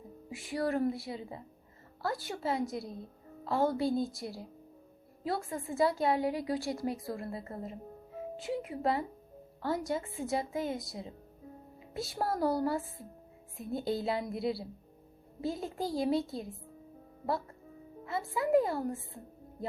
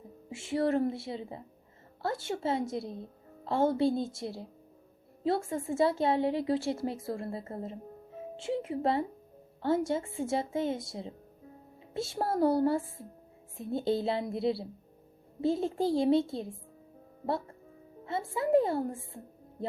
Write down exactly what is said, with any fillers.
Üşüyorum dışarıda. Aç şu pencereyi, al beni içeri. Yoksa sıcak yerlere göç etmek zorunda kalırım. Çünkü ben ancak sıcakta yaşarım. Pişman olmazsın, seni eğlendiririm. Birlikte yemek yeriz. Bak, hem sen de yalnızsın.